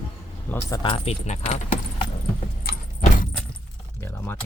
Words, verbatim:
รถสตาร์ทติดนะครับเดี๋ยวเรามา